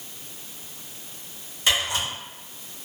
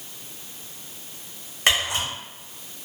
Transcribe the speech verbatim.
(no speech)